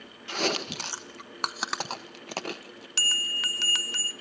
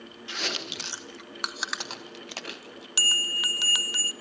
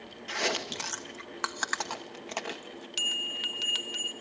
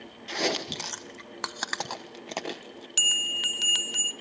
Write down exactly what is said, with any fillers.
(no speech)